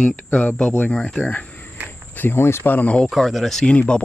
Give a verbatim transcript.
uh, bubbling right there. It's the only spot on the whole car that I see any bubble.